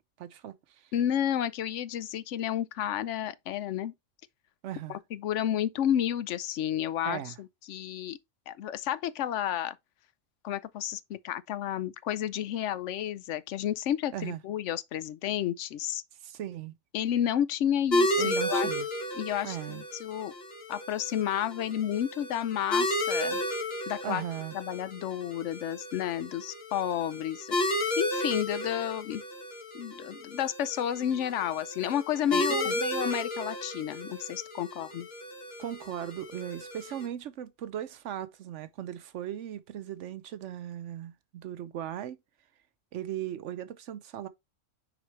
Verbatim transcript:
Pode falar. Não, é que eu ia dizer que ele é um cara era, né, Aham. uma figura muito humilde, assim, eu É. acho que eh, sabe aquela como é que eu posso explicar? Aquela coisa de realeza que a gente sempre Aham. atribui aos presidentes, Sim. ele não tinha isso Ele e não eu acho tinha. e eu acho que É. isso aproximava ele muito da massa, da classe Aham. trabalhadora, das né, dos pobres, enfim, do do da das pessoas em geral, assim, né, uma coisa meio Sim. meio América Latina, não sei se tu concorda. Concordo, eh, especialmente por por dois fatos, né, quando ele foi presidente da do Uruguai, ele oitenta por cento do salário